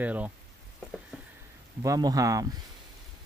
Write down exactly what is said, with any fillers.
pero vamos a